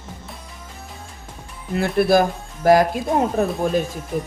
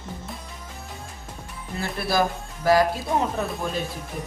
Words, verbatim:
എന്നിട്ട് ഇതാ ബാക്കി മോട്ടർ അതുപോലെ വെച്ചിട്ട്